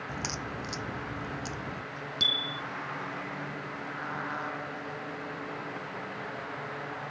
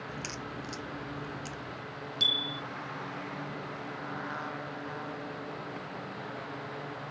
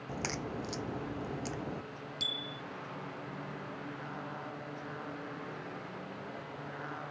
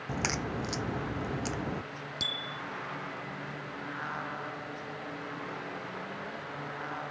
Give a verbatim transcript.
(no speech)